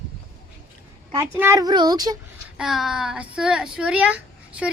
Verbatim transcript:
કાચનાર વૃક્ષ સૂર્ય